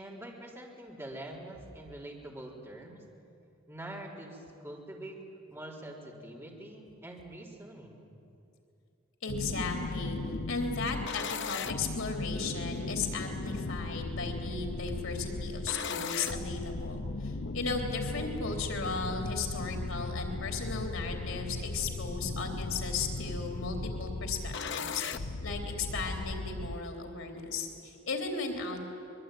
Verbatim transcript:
And by presenting dilemmas in relatable terms, narratives cultivate moral sensitivity and reasoning. Exactly. And that ethical exploration is amplified by the diversity of stories available. You know, different cultural, historical, and personal narratives expose audiences to multiple perspectives, like expanding the moral awareness. Even when out